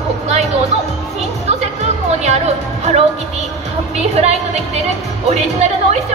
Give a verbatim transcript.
北海道の新千歳空港にあるハローキティハッピーフライトで着てるオリジナルのお衣装